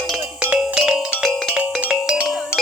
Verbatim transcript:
(no speech)